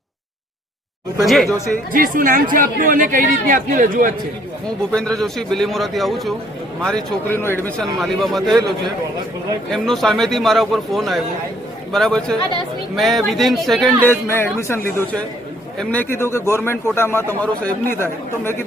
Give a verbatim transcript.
ભૂપેન્દ્ર જોશી. જી, શું નામ છે આપનું અને કઈ રીતની આપની રજૂઆત છે? હું ભૂપેન્દ્ર જોશી બિલીમોરાથી આવું છું. મારી છોકરીનું એડમિશન માલીબામાં થયેલું છે. એમનું સામેથી મારા ઉપર ફોન આવ્યો, બરાબર છે. મેં વિધિન સેકન્ડ ડેઝ મેં એડમિશન લીધું છે. એમને કીધું કે ગવર્મેન્ટ કોટામાં તમારો સેવ નહીં થાય, તો મેં કીધું